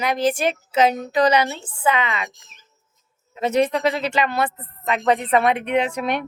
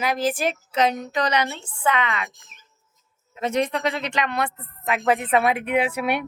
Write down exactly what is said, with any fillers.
બનાવીએ છીએ કંટોલાનું શાક. તમે જોઈ શકો છો કેટલા મસ્ત શાકભાજી સમારી દીધા છે મેં.